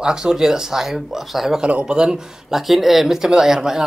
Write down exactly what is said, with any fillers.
عكس ورجة صاحب صاحبك لا أبدا لكن متكمل أيام